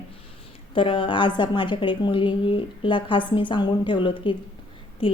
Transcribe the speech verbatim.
तर आज माझ्याकडे एक मुलीला खास मी सांगून ठेवलं की